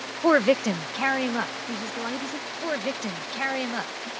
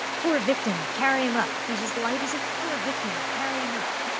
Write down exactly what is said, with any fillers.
Poor victim, carry him up. There's his light, is it? Poor victim, carry him up.